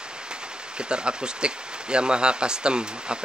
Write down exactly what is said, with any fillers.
gitar akustik Yamaha custom apa